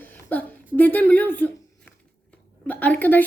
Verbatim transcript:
Bak neden biliyor musun? Bak, arkadaş